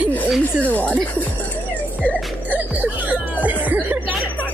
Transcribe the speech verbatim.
into the water.